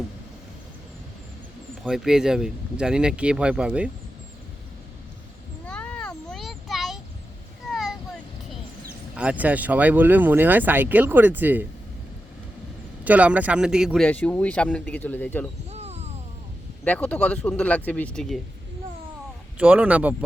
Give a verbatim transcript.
ভয় পেয়ে যাবে, জানি না কে ভয় পাবে। আচ্ছা, সবাই বলবে মনে হয় সাইকেল করেছে। চলো আমরা সামনের দিকে ঘুরে আসি, ওই সামনের দিকে চলে যাই। চলো, দেখো তো কত সুন্দর লাগছে বৃষ্টিকে। চলো না বাবা।